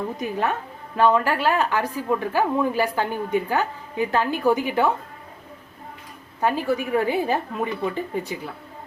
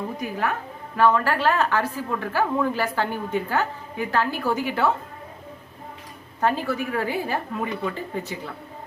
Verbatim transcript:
ஊற்றிக்கலாம். நான் ஒன்றரை கிளாஸ் அரிசி போட்டிருக்கேன், மூணு கிளாஸ் தண்ணி ஊற்றிருக்கேன். இது தண்ணி கொதிக்கிட்டோம். தண்ணி கொதிக்கிற வரையும் இதை மூடி போட்டு வச்சுக்கலாம்.